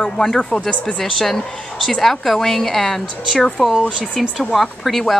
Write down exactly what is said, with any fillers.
Her wonderful disposition. She's outgoing and cheerful. She seems to walk pretty well.